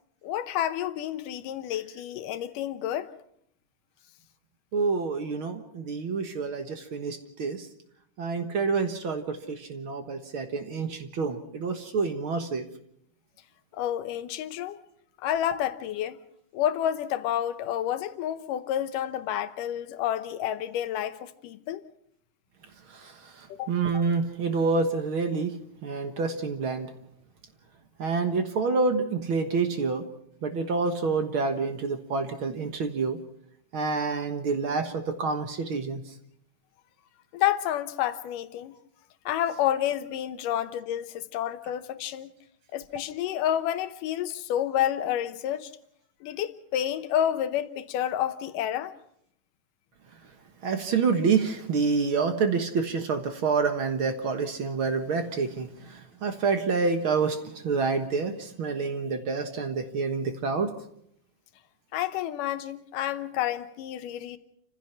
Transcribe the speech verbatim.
What have you been reading lately? Anything good? Oh, you know, the usual. I just finished this uh, incredible historical fiction novel set in ancient Rome. It was so immersive. Oh, Ancient Rome? I love that period. What was it about? Or was it more focused on the battles or the everyday life of people? Mm, it was a really interesting blend. And it followed Gladiator, but it also delved into the political intrigue and the lives of the common citizens. That sounds fascinating. I have always been drawn to this historical fiction, especially uh, when it feels so well uh, researched. Did it paint a vivid picture of the era? Absolutely, the author descriptions of the forum and their Colosseum were breathtaking. I felt like I was right there, smelling the dust and the, hearing the crowds. I can imagine. I'm currently rereading